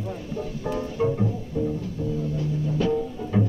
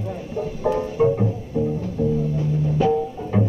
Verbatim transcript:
(no speech)